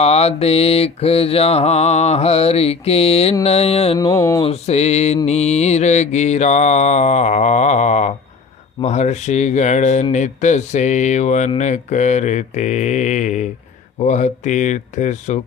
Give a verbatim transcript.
आ देख जहाँ हरि के नयनों से नीर गिरा, महर्षिगण नित सेवन करते वह तीर्थ सुख